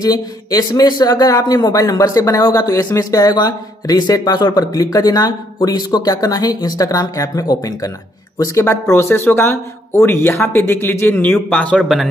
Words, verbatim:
SMS अगर आपने mobile number से बनाया होगा तो एसएमएस पे आएगा, रीसेट पासवर्ड पर क्लिक कर देना और इसको क्या करना है, इंस्टाग्राम ऐप में ओपन करना। उसके बाद प्रोसेस होगा और यहाँ पे देख लीजिए न्यू पासवर्ड बनाने